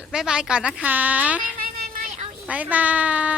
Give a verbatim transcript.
บ๊ายบายก่อนนะคะไม่ไม่ไม่ไม่เอาอีกบ๊ายบาย